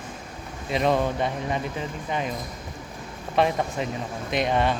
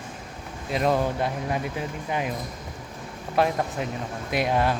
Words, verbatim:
Pero dahil nandito na din tayo, papakita ko sa inyo ng konti ang